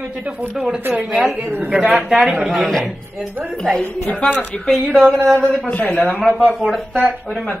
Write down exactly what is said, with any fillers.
വെച്ചിട്ട് ഫുഡ് കൊടുത്തു കഴിഞ്ഞാൽ ചാടി പിടിക്കില്ലേ? ഇപ്പൊ ഇപ്പൊ ഈ ഡോഗിന് അതായത് പ്രശ്നമില്ല. നമ്മളിപ്പോ കൊടുത്ത ഒരു മെത്തേഡ്